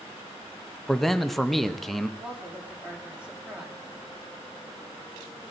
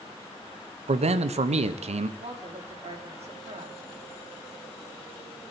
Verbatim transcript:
For them and for me it came.